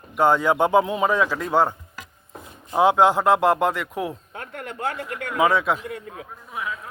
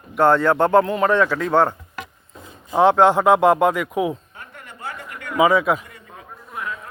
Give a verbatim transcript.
ਗਾਜਿਆ ਬਾਬਾ ਮੂੰਹ ਮਾੜਾ ਜਿਹਾ ਕੱਢੀ ਬਾਹਰ। ਆ ਪਿਆ ਸਾਡਾ ਬਾਬਾ ਦੇਖੋ ਮਾੜਾ